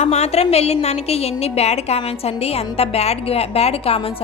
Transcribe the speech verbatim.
ఆ మాత్రం వెళ్ళిన దానికి ఎన్ని బ్యాడ్ కామెంట్స్ అండి, అంత బ్యాడ్ బ్యాడ్ కామెంట్స్